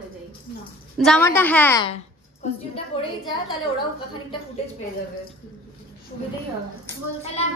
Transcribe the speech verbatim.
জামাটা হ্যাঁ কস্টিউমটা পরেই যা, তাহলে ওরাও খানিকটা ফুটেজ পেয়ে যাবে, সুবিধাই হবে।